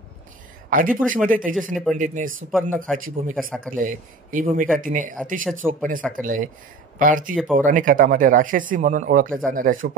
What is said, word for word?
आदिपुरुषमध्ये तेजस्विनी पंडितने सुपर्णखाची भूमिका साकारली आहे. ही भूमिका तिने अतिशय चोखपणे साकारली आहे. भारतीय पौराणिक कथामध्ये राक्षसी म्हणून ओळखल्या जाणाऱ्या